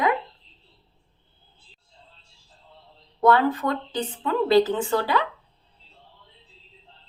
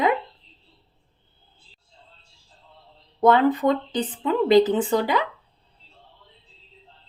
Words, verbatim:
one fourth teaspoon baking soda,